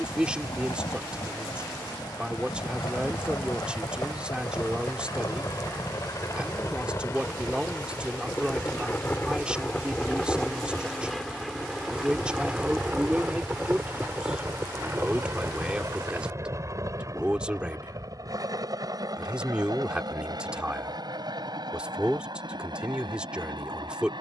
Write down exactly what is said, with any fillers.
Vision the instructor in it by what you have learned from your tutors and your own study, and as to what belongs to an upright life, I shall give you some instruction, of which I hope you will make good use. Rode by way of the desert towards Arabia, but his mule happening to tire, was forced to continue his journey on foot